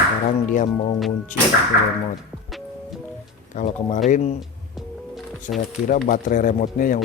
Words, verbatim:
Sekarang dia mau ngunci pakai remote. Kalau kemarin saya kira baterai remote-nya yang